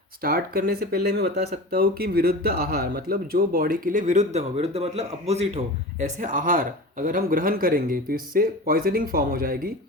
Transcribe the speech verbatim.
start करने से पहले मैं बता सकता हूँ कि विरुद्ध आहार मतलब जो बॉडी के लिए विरुद्ध हो, विरुद्ध मतलब अपोजिट हो, ऐसे आहार अगर हम ग्रहण करेंगे तो इससे पॉइजनिंग फॉर्म हो जाएगी